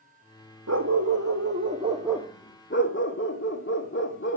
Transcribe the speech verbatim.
(no speech)